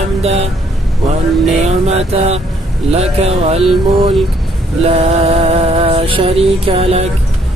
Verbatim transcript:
الحمد والنعمة لك والملك لا شريك لك